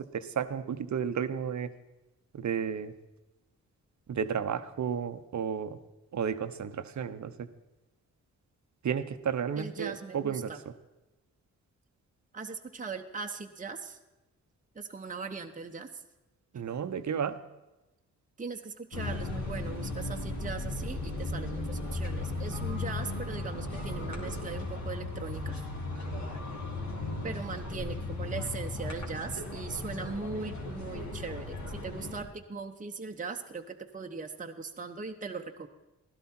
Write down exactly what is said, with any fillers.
te saca un poquito del ritmo de, de, de trabajo o, o de concentración. Entonces, tienes que estar El realmente jazz me poco gusta. inverso. ¿Has escuchado el acid jazz? Es como una variante del jazz. ¿No? ¿De qué va? Tienes que escucharlo, es muy bueno. Buscas acid jazz así y te salen muchas opciones. Es un jazz, pero digamos que tiene una mezcla de un poco de electrónica, pero mantiene como la esencia del jazz y suena muy, muy chévere. Si te gusta Arctic Monkeys y el jazz, creo que te podría estar gustando y te lo recomiendo.